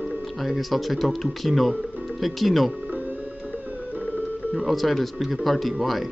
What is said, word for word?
I guess I'll try to talk to Kino. Hey, Kino. You outsiders, big party. Why?